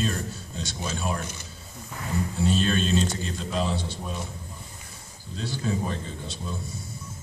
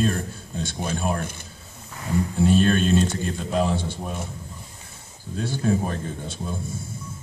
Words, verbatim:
year is quite hard. And, and here you need to keep the balance as well. So this has been quite good as well.